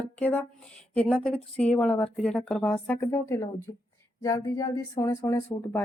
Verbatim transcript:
ਕੇ ਦਾ ਇਹਨਾਂ ਤੇ ਵੀ ਤੁਸੀਂ ਇਹ ਵਾਲਾ ਵਰਕ ਜਿਹੜਾ ਕਰਵਾ ਸਕਦੇ ਹੋ। ਤੇ ਲਓ ਜੀ ਜਲਦੀ ਜਲਦੀ ਸੋਹਣੇ ਸੋਹਣੇ ਸੂਟ